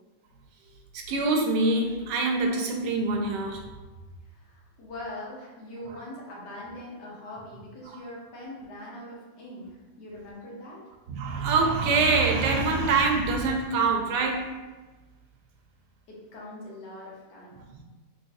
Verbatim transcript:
Excuse me, I am the disciplined one here. Well, you once abandoned a hobby because your pen ran out of ink. You remember that? Okay, that one time doesn't count, right? It counts a lot of time.